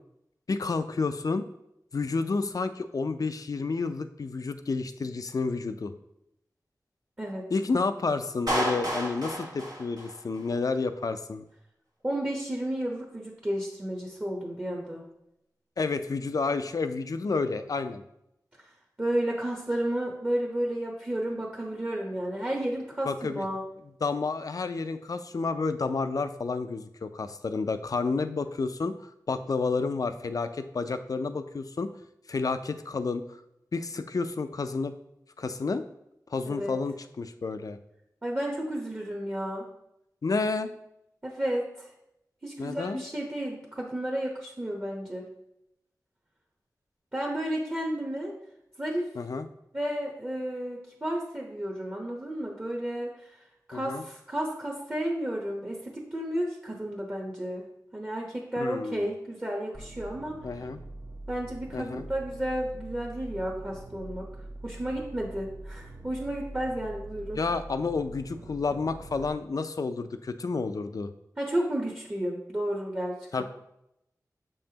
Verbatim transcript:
Bir kalkıyorsun, vücudun sanki on beş yirmi yıllık bir vücut geliştiricisinin vücudu. İlk Evet. ne yaparsın böyle hani nasıl tepki verirsin, neler yaparsın? on beş yirmi yıllık vücut geliştirmecisi oldum bir anda. Evet vücudu ay şu vücudun öyle aynen. Böyle kaslarımı böyle böyle yapıyorum, bakabiliyorum yani. Her yerim kas Bakabil yumağı. dama her yerin kas yumağı böyle damarlar falan gözüküyor kaslarında. Karnına bir bakıyorsun baklavaların var felaket. Bacaklarına bakıyorsun felaket kalın. Bir sıkıyorsun kasını kasını pazun falan Evet. çıkmış böyle. Ay ben çok üzülürüm ya. Ne? Evet. Hiç güzel bir Neden? şey değil. Kadınlara yakışmıyor bence. Ben böyle kendimi Hı zarif hı. ve e, kibar seviyorum. Anladın mı? Böyle Hı hı. kas kas kas sevmiyorum. Estetik durmuyor ki kadında bence. Hani erkekler Hmm. okey, güzel yakışıyor ama Hı hı. bence bir Hı hı. kadında güzel güzel değil ya kaslı olmak. Hoşuma gitmedi. Hoşuma gitmez yani bu durum. Ya ama o gücü kullanmak falan nasıl olurdu? Kötü mü olurdu? Ha çok mu güçlüyüm? Doğru gerçi. Tabii